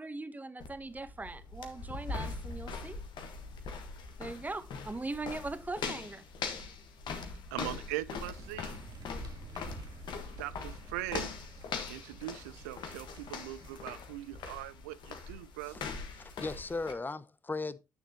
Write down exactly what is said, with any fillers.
What are you doing that's any different? Well, join us and you'll see. There you go. I'm leaving it with a cliffhanger. I'm on the edge of my seat. Doctor Fred, introduce yourself. Tell people a little bit about who you are and what you do, brother. Yes, sir. I'm Fred